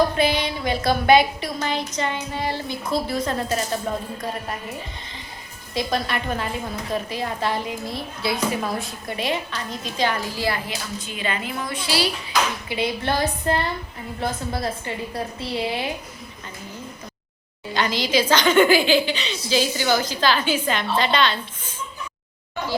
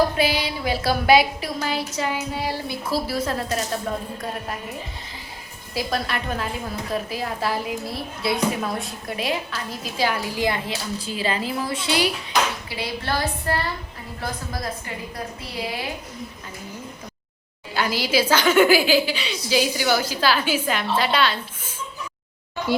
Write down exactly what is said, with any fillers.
Friend, welcome back to my channel. मी खूप दिवसानंतर आता ब्लॉगिंग करत आहे, ते पण आठवण आली म्हणून करते. आता आले मी जयश्री मावशीकडे आणि तिथे आलेली आहे आमची राणी मावशी. इकडे ब्लॉसम आणि ब्लॉसम बघा स्टडी करतीये आणि आणि ते चालू आहे जयश्री मावशीचा आणि सॅमचा डान्स.